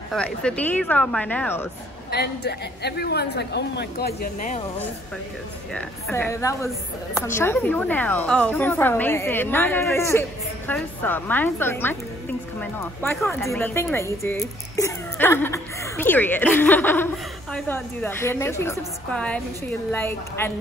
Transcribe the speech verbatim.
All right, so these are my nails. And everyone's like, oh my god, your nails. Focus, yeah. So okay. that was something. Show them your nails. Oh, your nails are amazing. No, no, no, no. Closer. Mine's like, my thing's coming off. Well, I can't do the thing that you do. Period. I can't do that. But yeah, make sure you subscribe, make sure you like and